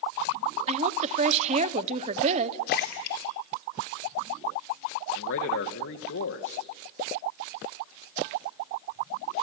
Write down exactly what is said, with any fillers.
I hope the fresh air will do her good. And right at our very doors.